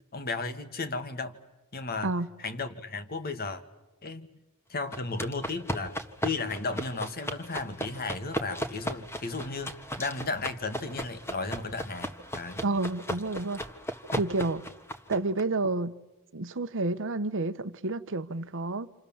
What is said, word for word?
Ông béo đấy thì chuyên đóng hành động, nhưng Ờ. mà hành động của Hàn Quốc bây giờ ấy, theo cái- một cái mô típ là tuy là hành động nhưng nó sẽ vẫn pha một tí hài hước vào, ví dụ ví dụ như đang đến đoạn gay cấn tự nhiên lại nói ra một cái đoạn hài đấy. Ờ, đúng rồi, đúng rồi. Thì kiểu tại vì bây giờ xu thế nó là như thế, thậm chí là kiểu còn có